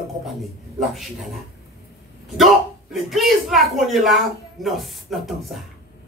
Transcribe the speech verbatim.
compagnie, la chita là. Donc, l'église là qu'on est là, non, non, tant ça.